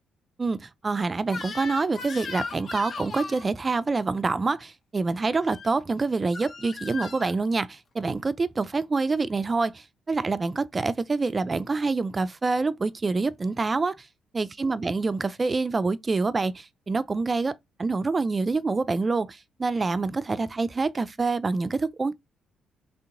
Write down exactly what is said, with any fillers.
Ừm, ờ, hồi nãy bạn cũng có nói về cái việc là bạn có cũng có chơi thể thao với lại vận động á, thì mình thấy rất là tốt trong cái việc là giúp duy trì giấc ngủ của bạn luôn nha. Thì bạn cứ tiếp tục phát huy cái việc này thôi. Với lại là bạn có kể về cái việc là bạn có hay dùng cà phê lúc buổi chiều để giúp tỉnh táo á, thì khi mà bạn dùng caffeine vào buổi chiều á bạn, thì nó cũng gây á ảnh hưởng rất là nhiều tới giấc ngủ của bạn luôn. Nên là mình có thể là thay thế cà phê bằng những cái thức uống